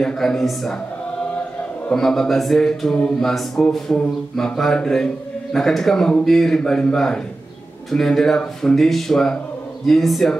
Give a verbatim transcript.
ya kanisa, kwa mababa zetu, maaskofu, mapadre, na katika mahubiri mbalimbali tunaendelea kufundishwa jinsi ya